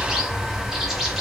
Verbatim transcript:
(no speech)